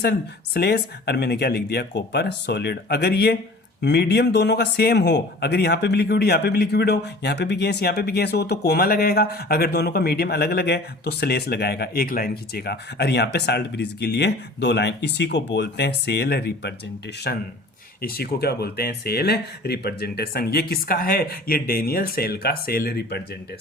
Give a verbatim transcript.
Slash और मैंने क्या लिख दिया कॉपर सॉलिड। अगर ये मीडियम दोनों का सेम हो, अगर यहाँ पे भी लिक्विड यहाँ पे भी लिक्विड हो, यहाँ पे भी गैस यहाँ पे भी गैस हो तो कोमा लगाएगा, अगर दोनों का मीडियम अलग अलग है तो स्लेश लगाएगा, एक लाइन खींचेगा। और यहाँ पे साल्ट ब्रिज के लिए दो लाइन, इसी को बोलते हैं सेल रिप्रेजेंटेशन। इसी को क्या बोलते हैं सेल रिप्रेजेंटेशन। ये किसका है, ये डेनियल सेल का सेल रिप्रेजेंटेशन।